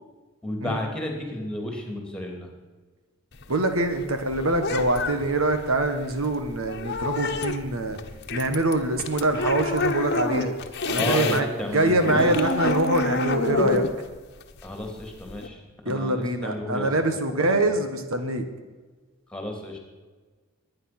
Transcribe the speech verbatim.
وبعد كده اديك الوش الموتزاريلا. بقول لك ايه، انت خلي بالك جوعتني، ايه رايك تعالى ننزلوا نضربوا اتنين نعملوا اسمه ده الحواوشي اللي بقول لك عليه. اه جايه معايا ان احنا نروح نعمله، ايه رايك؟ خلاص قشطه ماشي، يلا بينا، انا لابس وجاهز مستنيك. خلاص قشطه.